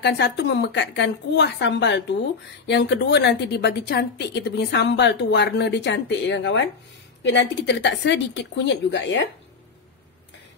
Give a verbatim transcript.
Kan satu memekatkan kuah sambal tu, yang kedua nanti dibagi cantik kita punya sambal tu, warna dia cantik kan kawan. Okay, nanti kita letak sedikit kunyit juga ya.